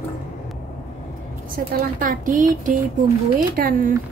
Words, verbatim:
Setelah tadi dibumbui dan